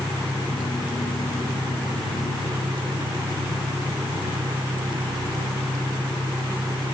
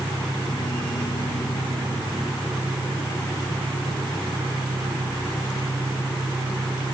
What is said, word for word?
(no speech)